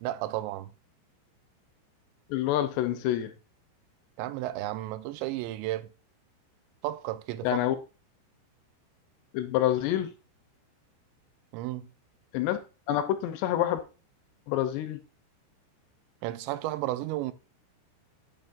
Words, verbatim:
لا طبعا. اللغة الفرنسية. يا عم لا يا عم، ما تقولش اي اجابه. فكر كده، يعني فكر. أقول البرازيل. امم الناس، أنا كنت مصاحب واحد برازيلي. يعني انت صاحبت واحد برازيلي